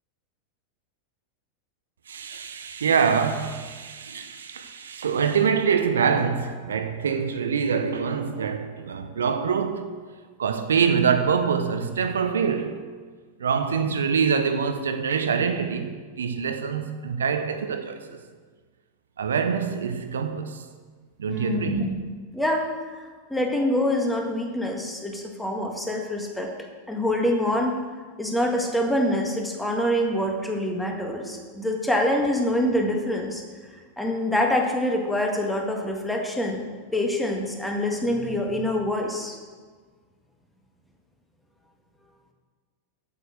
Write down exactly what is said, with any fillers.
Yeah. So ultimately, it's a balance. Right? Things to release are the ones that uh, block growth, cause pain without purpose, or step for fear. Wrong things to release are the ones that nourish identity, teach lessons, and guide ethical choices. Awareness is compass. Don't you agree? Hmm. Yeah, letting go is not weakness, it's a form of self respect. And holding on is not a stubbornness, it's honoring what truly matters. The challenge is knowing the difference, and that actually requires a lot of reflection, patience, and listening to your inner voice.